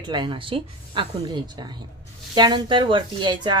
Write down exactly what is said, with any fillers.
Line अशी आखून घ्यायची आहे. त्यानंतर वरती यायचं